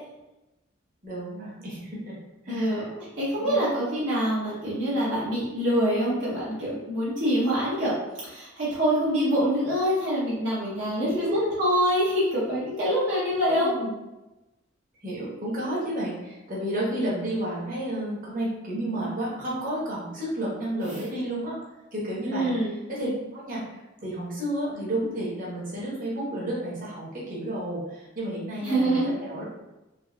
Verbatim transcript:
Đúng rồi. Ừ, thế không biết là có khi nào mà, kiểu như là, bạn bị lười không? Kiểu, bạn, kiểu, muốn trì hoãn, kiểu, hay thôi không đi bộ nữa, hay là mình nằm ở nhà lướt lướt thôi, kiểu, có những cái lúc nào như vậy không? Ừm. Hiểu, cũng có chứ bạn. Tại vì đôi khi là mình đi hoài mình thấy, ơ, hôm nay, kiểu như, mệt quá, không có còn sức lực, năng lượng để đi luôn á, kiểu, kiểu như vậy. Ừm. Thế thì có nha, thì hồi xưa á, thì đúng thiệt là mình sẽ lướt Facebook rồi lướt mạng xã hội cái kiểu đồ, nhưng mà hiện nay nha là mình đã thay đổi